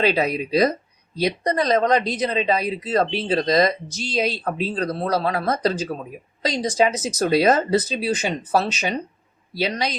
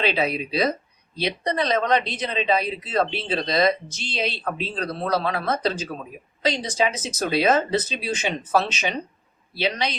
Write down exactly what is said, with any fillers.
Generate ஆகிருக்கு, எத்தனை லெவலாக டீஜெனரேட் ஆகிருக்கு அப்படிங்கிறத ஜிஐ அப்படிங்கிறது மூலமாக நம்ம தெரிஞ்சுக்க முடியும். இப்போ இந்த ஸ்டாட்டிஸ்டிக்ஸுடைய டிஸ்ட்ரிபியூஷன் ஃபங்க்ஷன் என்ஐ